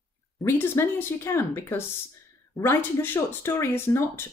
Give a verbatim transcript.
read as many as you can, because writing a short story is not